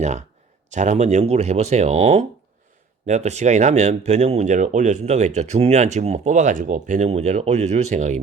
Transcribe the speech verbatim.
야, 잘 한번 연구를 해보세요. 내가 또 시간이 나면 변형 문제를 올려준다고 했죠. 중요한 지문만 뽑아가지고 변형 문제를 올려줄 생각입니다.